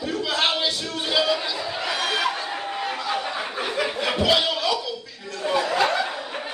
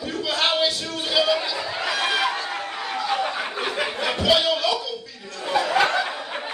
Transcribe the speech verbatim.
You put highway shoes in there? Boy, your loco feet in there.